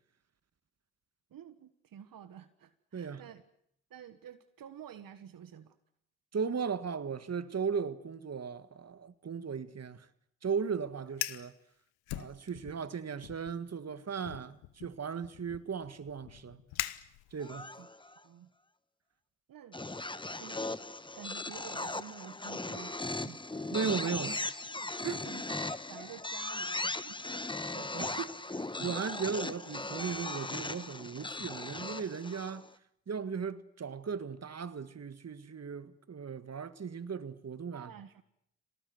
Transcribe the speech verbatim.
嗯，挺好的。对呀，但但这周末应该是休息的吧？周末的话，我是周六工作，呃工作一天，周日的话就是，呃，去学校健健身、做做饭，去华人区逛吃逛吃，这种。嗯，那那感觉比我的周末有丰富多了。没有没有，我宅在家里。我还觉得我比同龄人我觉得我很无趣了，人因为人家要么就是找各种搭子去去去呃玩儿进行各种活动呀、探是吧？